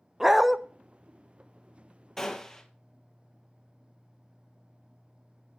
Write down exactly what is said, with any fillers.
(no speech)